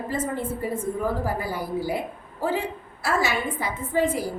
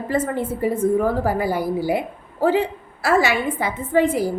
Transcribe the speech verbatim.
plus one is equal to zero എന്ന് പറഞ്ഞ ലൈനിലെ ഒരു ആ ലൈന് സാറ്റിസ്ഫൈ ചെയ്യുന്ന